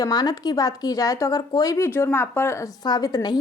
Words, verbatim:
जमानत की बात की जाए तो अगर कोई भी जुर्म आप पर साबित नहीं